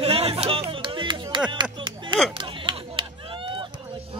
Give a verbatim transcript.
That's awesome.